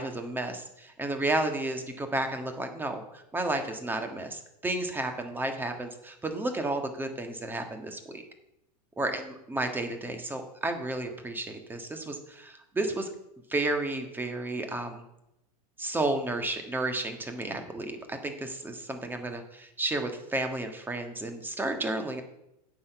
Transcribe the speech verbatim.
is a mess. And the reality is you go back and look like, no, my life is not a mess. Things happen, life happens, but look at all the good things that happened this week or in my day to day. So I really appreciate this. This was this was very, very um soul nourishing nourishing to me, I believe. I think this is something I'm gonna share with family and friends and start journaling